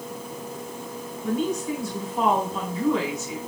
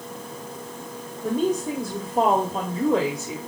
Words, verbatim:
When these things would fall upon Juazi,